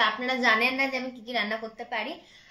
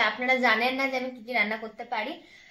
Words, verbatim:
আপনারা জানেন না যে আমি কি কি রান্না করতে পারি,